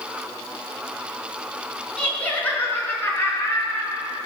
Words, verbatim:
(no speech)